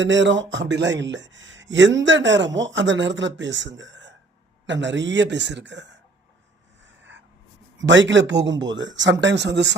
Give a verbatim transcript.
நேரம் அப்படிலாம் இல்லை, எந்த நேரமோ அந்த நேரத்தில் பேசுங்க. நான் நிறைய பேசியிருக்கேன். பைக்கில் போகும்போது சம்டைம்ஸ் வந்து